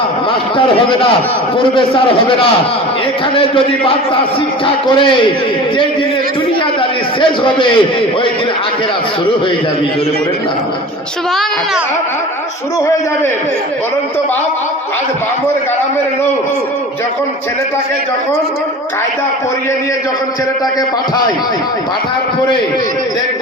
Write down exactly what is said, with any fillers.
Master হবে না, professor হবে না। এখানে যদি বাচ্চা শিক্ষা করে যে দিনে দুনিয়াদারি শেষ হবে ওই দিন আখিরাত শুরু হয়ে যাবে। জোরে বলেন না সুবহানাল্লাহ। শুরু হয়ে যাবে। বলুন তো বাপ, আজ বাবর গ্রামের লোক যখন ছেলেটাকে যখন কায়দা পড়িয়ে নিয়ে যখন ছেলেটাকে পাঠায়, পাঠার পরে